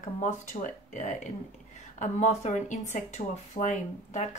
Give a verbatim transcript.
a moth to a, uh, in, a moth or an insect to a flame. That